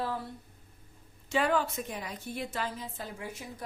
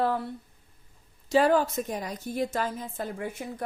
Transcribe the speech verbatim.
um, tarot आपसे कह रहा है कि ये टाइम है सेलिब्रेशन का,